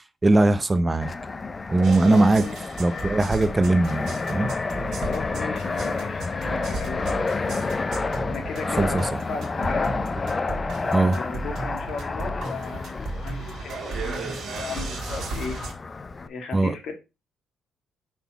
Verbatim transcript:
ايه اللي هيحصل معاك؟ وانا معاك، لو في اي حاجه كلمني يعني، فاهم؟ احنا كده كده خلصة صح. اتفقنا على اه. ان بكره ان شاء الله عندي كده ايه، درس ايه، إيه اه. خفيف كده.